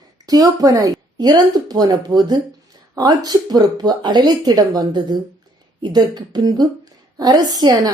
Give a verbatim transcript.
தியோப்பனா இறந்து போன போது ஆட்சி பொறுப்பு அடலைத்திடம் வந்தது. இதற்கு பின்பு அரசியான